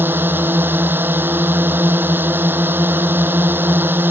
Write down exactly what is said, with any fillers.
(no speech)